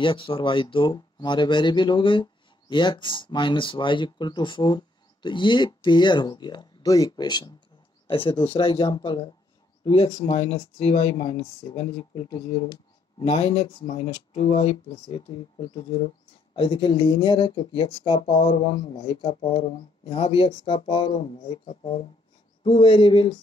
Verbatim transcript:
X और Y दो हमारे वेरिएबल हो गए, x minus Y equal to four, तो ये पेयर हो गया दो इक्वेशन का। ऐसे दूसरा एग्जांपल है to x minus three Y minus seven is equal to zero, nine x minus two Y plus eight is equal to zero. अब देखिए लीनियर है क्योंकि x का पावर वन वाई का पावर वन, यहाँ भी x का पावर वन वाई का पावर वन, टू वेरिएबल्स